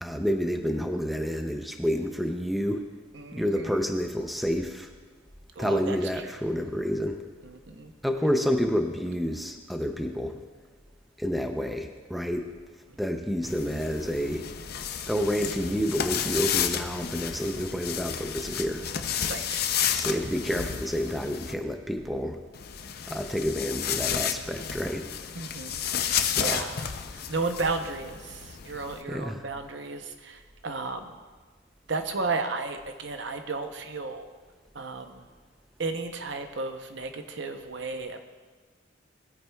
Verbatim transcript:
Uh, maybe they've been holding that in. They're just waiting for you. You're the person they feel safe telling you that for whatever reason. Mm-hmm. Of course, some people abuse other people in that way, right? They'll use them as a, they'll rant to you, but once you open your mouth and have something to complain about, they'll disappear. Right. So you have to be careful at the same time. You can't let people uh, take advantage of that aspect, right? Mm-hmm. Yeah. Knowing boundaries, your own, your yeah. own boundaries. Um, that's why I, again, I don't feel um, any type of negative way